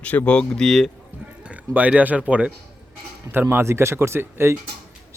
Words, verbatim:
সে ভোগ দিয়ে বাইরে আসার পরে তার মা জিজ্ঞাসা করছে, এই